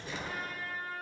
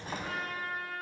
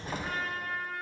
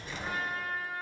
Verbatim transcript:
(no speech)